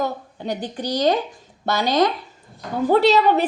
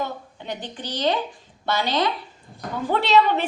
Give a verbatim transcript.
અને દીકરીએ બાને અંગૂઠી આપો.